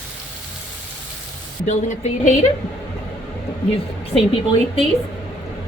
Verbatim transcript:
Building a feed heater. You've seen people eat these.